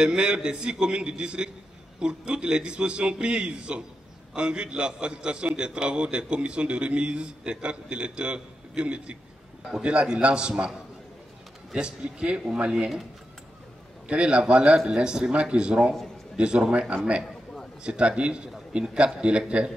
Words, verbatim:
les maires des six communes du district pour toutes les dispositions prises en vue de la facilitation des travaux des commissions de remise des cartes d'électeurs biométriques. Au-delà du lancement, d'expliquer aux Maliens quelle est la valeur de l'instrument qu'ils auront désormais en main, c'est-à-dire une carte d'électeur